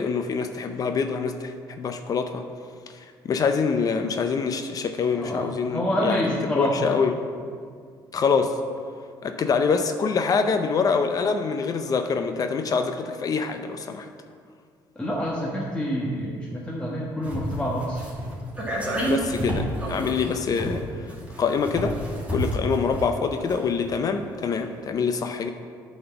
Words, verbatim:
انه في ناس تحبها بيضة، ناس تحبها شوكولاته. مش عايزين مش عايزين شكاوي، مش عاوزين هو يعني تبقى وحشه قوي. خلاص اكد عليه، بس كل حاجه بالورقه والقلم من غير الذاكره، ما تعتمدش على ذاكرتك في اي حاجه لو سمحت. لا انا ذاكرتي مش معتمد عليها، كله مكتوب على راسي بس كده. اعمل لي بس قائمه كده، كل قائمه مربع فاضي كده، واللي تمام تمام تعمل لي صح